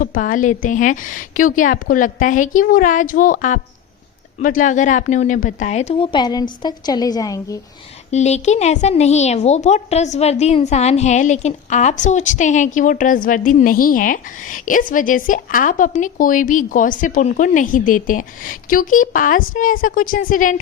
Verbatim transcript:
छुपा लेते हैं क्योंकि आपको लगता है कि वो राज वो आप मतलब अगर आपने उन्हें बताए तो वो पेरेंट्स तक चले जाएंगे, लेकिन ऐसा नहीं है। वो बहुत ट्रस्टवर्दी इंसान है, लेकिन आप सोचते हैं कि वो ट्रस्टवर्दी नहीं है, इस वजह से आप अपनी कोई भी गॉसिप उनको नहीं देते हैं, क्योंकि पास्ट में ऐसा कुछ इंसिडेंट